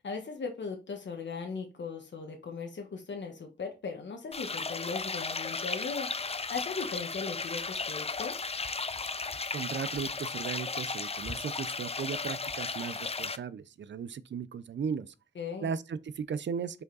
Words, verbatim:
A veces veo productos orgánicos o de comercio justo en el súper, pero no sé si comprarlos realmente ayuda. ¿Hace diferencia elegir estos productos? Comprar productos orgánicos o de comercio justo apoya prácticas más responsables y reduce químicos dañinos. Ok. Las certificaciones